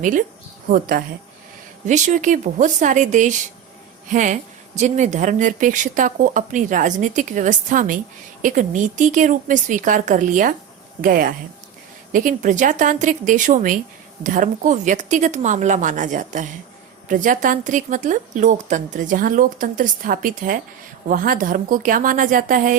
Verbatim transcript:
शामिल होता है। विश्व के बहुत सारे देश हैं जिनमें धर्मनिरपेक्षता को अपनी राजनीतिक व्यवस्था में एक नीति के रूप में स्वीकार कर लिया गया है, लेकिन प्रजातांत्रिक देशों में धर्म को व्यक्तिगत मामला माना जाता है। प्रजातांत्रिक मतलब लोकतंत्र, जहाँ लोकतंत्र स्थापित है वहाँ धर्म को क्या माना जाता है?